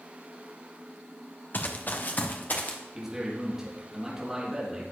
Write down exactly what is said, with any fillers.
He's very lunatic and like to lie in bed lately.